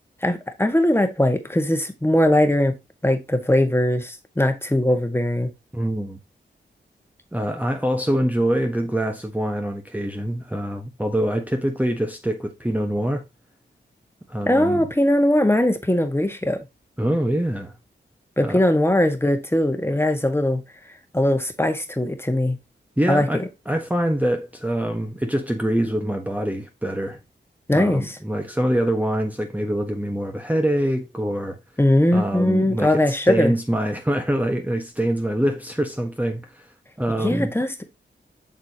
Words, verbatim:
I I really like white because it's more lighter and like the flavors not too overbearing. Mm. Uh, I also enjoy a good glass of wine on occasion, uh, although I typically just stick with Pinot Noir. Oh, Um, Pinot Noir. Mine is Pinot Grigio. oh yeah. But Uh, Pinot Noir is good too. It has a little a little spice to it to me. I like yeah, it. I, I find that um, it just agrees with my body better. Um, Nice. Like some of the other wines, like maybe they'll give me more of a headache or um, hmm like All it that sugar. stains my like like stains my lips or something. Yeah, it Um, does.